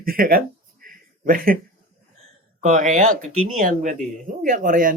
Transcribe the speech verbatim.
Ya kan? Korea kekinian berarti. Enggak, Korea